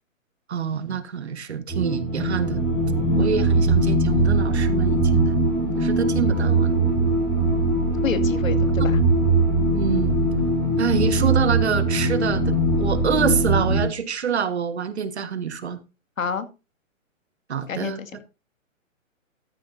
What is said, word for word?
哦，那可能是挺遗遗憾的。我也很想见见我的老师们以前的，可是都见不到啊。会有机会的，对吧？嗯，哎，一说到那个吃的，我饿死了，我要去吃了，我晚点再和你说。好，好的。改天再见。